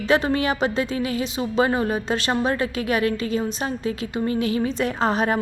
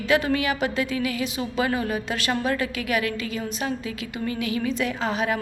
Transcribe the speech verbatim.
एकदा तुम्ही या पद्धतीने हे सूप बनवलं तर शंभर टक्के गॅरंटी घेऊन सांगते की तुम्ही नेहमीच आहारामध्ये